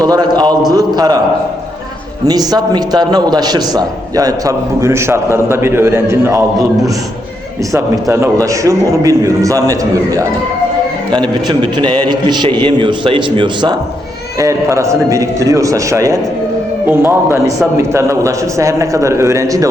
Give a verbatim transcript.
olarak aldığı para nisap miktarına ulaşırsa, yani tabi bugünün şartlarında bir öğrencinin aldığı burs nisap miktarına ulaşıyor mu onu bilmiyorum, zannetmiyorum yani. Yani bütün bütün eğer hiçbir şey yemiyorsa, içmiyorsa, eğer parasını biriktiriyorsa şayet, o mal da nisap miktarına ulaşırsa her ne kadar öğrenci de